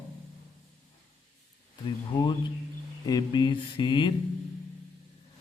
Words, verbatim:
ত্রিভুজ এবিসির